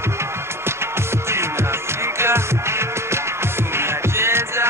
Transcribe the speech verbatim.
Unapika, unacheza